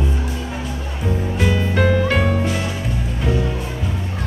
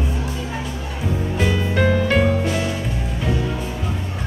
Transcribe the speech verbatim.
(no speech)